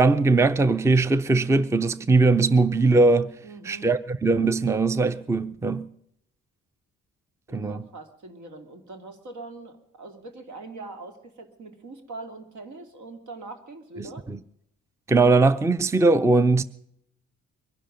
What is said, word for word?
dann gemerkt habe, okay, Schritt für Schritt wird das Knie wieder ein bisschen mobiler, Mhm. stärker wieder ein bisschen. Also das war echt cool. Ja, Ja, genau. faszinierend. Und dann hast du dann also wirklich ein Jahr ausgesetzt mit Fußball und Tennis und danach ging es wieder? Genau, danach ging es wieder und